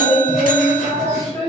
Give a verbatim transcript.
They gave me my first fruit.